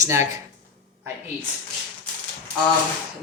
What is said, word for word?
snack I ate. Um,